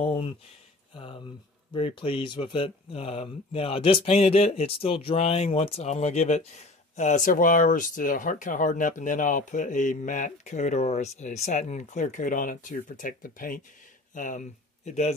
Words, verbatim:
on. Um, very pleased with it. Um, now I just painted it. It's still drying. Once I'm going to give it uh, several hours to hard, kind of harden up, and then I'll put a matte coat or a, a satin clear coat on it to protect the paint. Um, it does